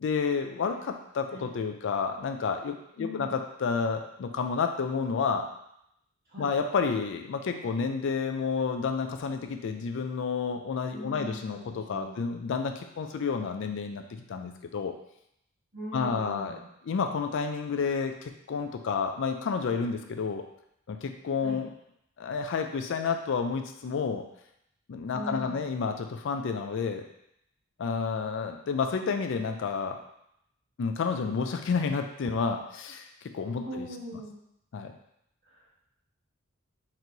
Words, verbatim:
で、悪かったことというか、なんか、よ良くなかったのかもなって思うのは、まあ、やっぱり、ま、結構年齢もだんだん重ねてきて、自分の同じ同い年の子とか、だんだんだん結婚するような年齢になってきたんですけど、まあ、今このタイミングで結婚とか、ま、彼女はいるんですけど、ま、結婚、はい。え、早くしたいなとは思いつつも、なかなかね、今ちょっと不安定なので、ああ、で、ま、そういった意味でなんか、うん、彼女に申し訳ないなっていうのは結構思ったりしてます。はい。